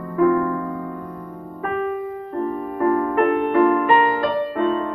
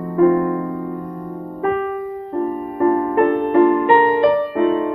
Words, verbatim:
(no speech)